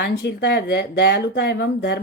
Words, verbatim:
दानशीलता, दयालुता एवं धर्म